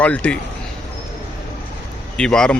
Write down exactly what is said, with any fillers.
quality ఈ వారం